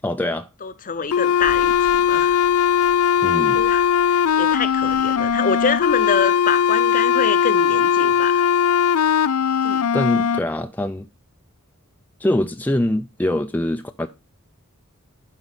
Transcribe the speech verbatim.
哦，对啊，都成为一个很大的议题嘛。嗯，也太可怜了。他我觉得他们的法官应该会更严谨吧。嗯，但对啊，他就是我之前也有就是